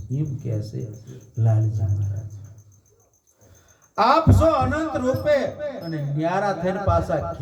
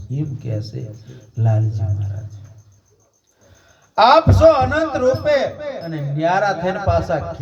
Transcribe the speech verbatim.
એમ કહે છે લાલજી મહારાજ. આપ સો અનંત રૂપે અને ન્યારા થઈને પાછા